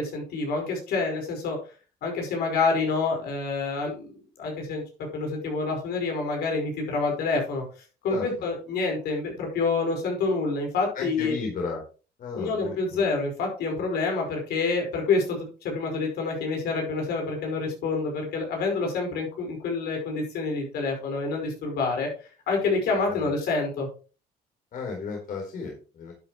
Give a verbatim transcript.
Sentivo, anche s ceh nel senso, anche se magari no, ehm, anche se c proprio non sentivo la suoneria, ma magari mi vibrava il telefono. Con Certo. questo niente, inve proprio non sento nulla. Neanche Infatti vibra. Ah, no, proprio addirittura. zero. Infatti è un problema perché per questo t cioè prima t'ho detto, no, che i miei si arrabbiano sempre perché non rispondo, perché avendolo sempre in cu in quelle condizioni lì il telefono e non disturbare, anche le chiamate non le sento. Eh, diventa sì, dive